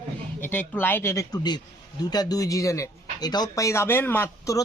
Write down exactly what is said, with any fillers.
এটা একটু লাইট, এটা একটু ডিপ, দুইটা দুই ডিজাইনের। এটাও পেয়ে যাবেন মাত্র